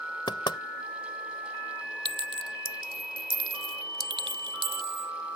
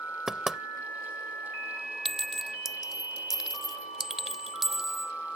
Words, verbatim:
(no speech)